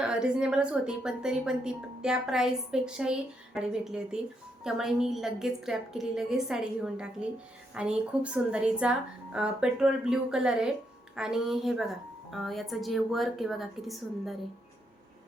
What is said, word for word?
रिजनेबलच होती, पण तरी पण ती त्या प्राईसपेक्षाही साडी भेटली होती. त्यामुळे मी लगेच क्रॅप केली, लगेच साडी घेऊन टाकली. आणि खूप सुंदर हिचा पेट्रोल ब्ल्यू कलर आहे. आणि हे बघा याचं जे वर्क आहे बघा किती सुंदर आहे.